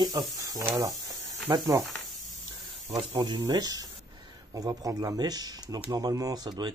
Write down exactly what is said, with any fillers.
Hop, voilà. Maintenant, on va se prendre une mèche. On va prendre la mèche. Donc normalement, ça doit être